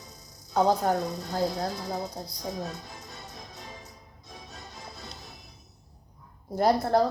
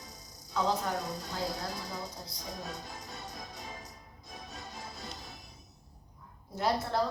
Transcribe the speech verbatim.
Avatar'la mı? Hayır, ben Avatar istemiyorum. Rental